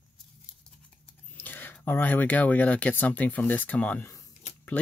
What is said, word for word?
Alright, here we go. We gotta get something from this. Come on.